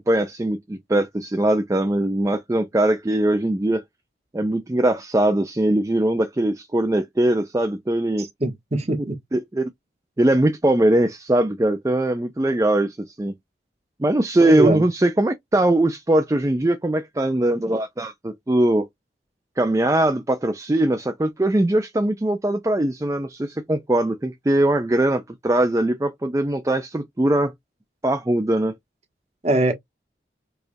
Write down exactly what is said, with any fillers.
acompanha assim muito de perto esse lado, cara, mas o Marcos é um cara que hoje em dia é muito engraçado, assim, ele virou um daqueles corneteiros, sabe? Então ele, ele, ele é muito palmeirense, sabe, cara? Então é muito legal isso, assim. Mas não sei, eu Legal. não sei como é que tá o esporte hoje em dia, como é que tá andando lá? Tá, tá tudo caminhado, patrocínio, essa coisa, porque hoje em dia acho que tá muito voltado para isso, né? Não sei se você concorda, tem que ter uma grana por trás ali para poder montar a estrutura parruda, né? É,